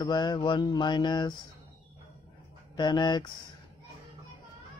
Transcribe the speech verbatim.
by one minus ten x